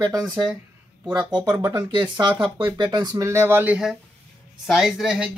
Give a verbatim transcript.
Pattern है, पूरा copper button के साथ आपको ये पैटर्न्स मिलने वाली है। साइज रहेगी